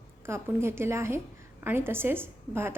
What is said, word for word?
कापून घेतलेला आहे आणि तसेच भात